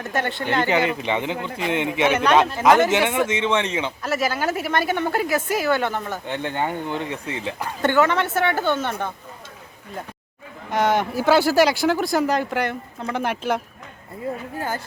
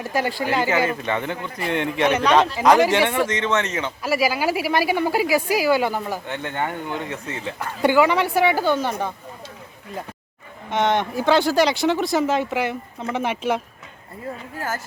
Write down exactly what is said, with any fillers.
അടുത്ത ഇലക്ഷനിൽ അതിനെ കുറിച്ച് എനിക്കറിയില്ല. അത് ജനങ്ങൾ തീരുമാനിക്കണം. അല്ല, ജനങ്ങൾ തീരുമാനിക്കാൻ നമുക്കൊരു ഗസ് ചെയ്യുമല്ലോ നമ്മള്. അല്ല, ഞാൻ ഒരു ഗസ് ചെയ്യില്ല. ത്രികോണ മത്സരമായിട്ട് തോന്നുന്നുണ്ടോ? ഇല്ല. ഇപ്രാവശ്യത്തെ ഇലക്ഷനെ കുറിച്ച് എന്താ അഭിപ്രായം നമ്മുടെ നാട്ടില്?